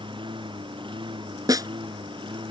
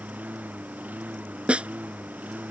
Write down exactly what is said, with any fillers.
(no speech)